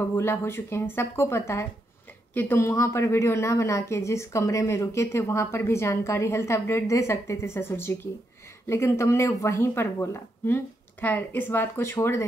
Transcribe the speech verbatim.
कबूला हो चुके हैं। सबको पता है कि तुम वहाँ पर वीडियो ना बना के जिस कमरे में रुके थे वहाँ पर भी जानकारी हेल्थ अपडेट दे सकते थे ससुर जी की, लेकिन तुमने वहीं पर बोला। हम्म खैर, इस बात को छोड़ दे।